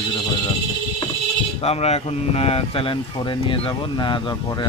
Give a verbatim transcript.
হয়ে যাচ্ছে। তো আমরা এখন চ্যালেঞ্জ ফোরে নিয়ে যাব, না যাওয়ার পরে